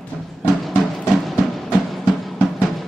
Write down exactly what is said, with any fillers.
(no speech)